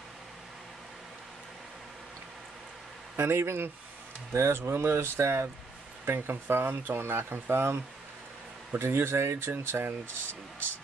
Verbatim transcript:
And even there's rumors that have been confirmed or not confirmed with the news agents and